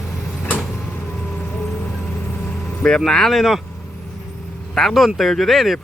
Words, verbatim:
แบบหนาเลยเนาะตากโดนเติบอยู่ได้นี่